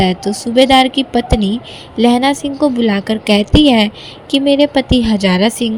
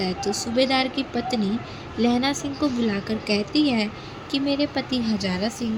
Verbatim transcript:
तो सूबेदार की पत्नी लहना सिंह को बुलाकर कहती है कि मेरे पति हजारा सिंह